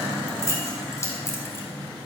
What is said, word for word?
(no speech)